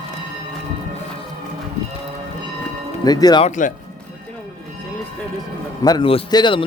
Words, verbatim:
నిద్ర రావట్లే మరి నువ్వు వస్తే కదా